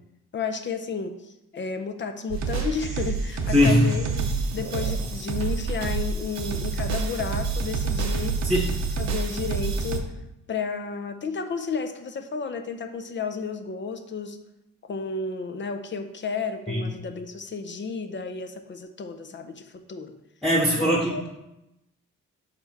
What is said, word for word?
Eu acho que, assim, é, mutatis mutandis, acabei, depois de, de me enfiar em, em, em cada buraco, decidi Sim. fazer o direito pra tentar conciliar isso que você falou, né? Tentar conciliar os meus gostos com, né, o que eu quero, com uma vida bem sucedida e essa coisa toda, sabe, de futuro. É, você falou que